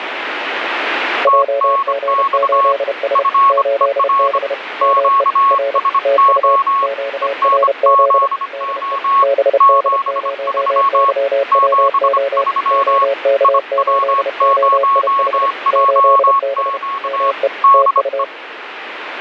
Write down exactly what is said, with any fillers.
(no speech)